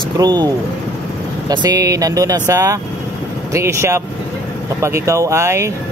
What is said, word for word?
screw. Kasi nandun na sa three shop kapag ikaw ay